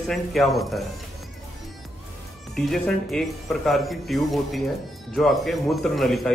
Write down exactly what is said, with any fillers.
डीजेसेंट क्या होता है? डीजेसेंट एक प्रकार की ट्यूब होती है जो आपके मूत्र नलिका